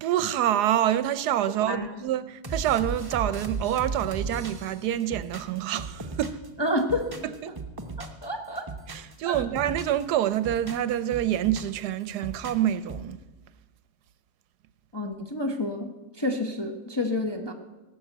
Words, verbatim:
不好，因为他小时候就是他小时候找的，偶尔找到一家理发店剪得很好。就我们家那种狗，它的它的这个颜值全全靠美容。哦，你这么说，确实是，确实有点大。